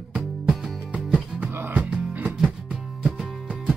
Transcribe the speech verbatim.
(no speech)